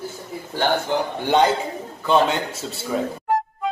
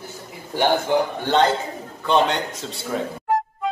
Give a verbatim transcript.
Like, comment, subscribe.